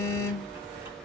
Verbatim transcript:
(no speech)